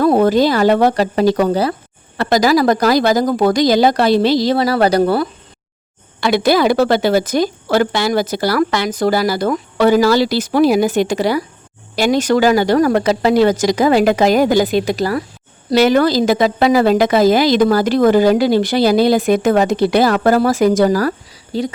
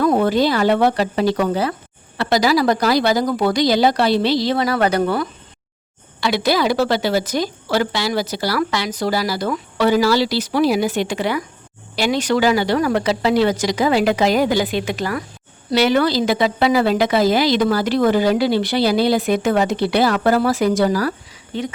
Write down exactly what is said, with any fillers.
ஒரே அளவாக கட் பண்ணிக்கோங்க. அப்போ தான் நம்ம காய் வதங்கும் போது எல்லா காயுமே ஈவனாக வதங்கும். அடுத்து அடுப்பை பற்ற வச்சு ஒரு பேன் வச்சுக்கலாம். பேன் சூடானதும் ஒரு நாலு டீஸ்பூன் எண்ணெய் சேர்த்துக்கிறேன். எண்ணெய் சூடானதும் நம்ம கட் பண்ணி வச்சுருக்க வெண்டைக்காயை இதில் சேர்த்துக்கலாம். மேலும் இந்த கட் பண்ண வெண்டைக்காயை இது மாதிரி ஒரு ரெண்டு நிமிஷம் எண்ணெயில் சேர்த்து வதக்கிட்டு அப்புறமா செஞ்சோன்னா இருக்க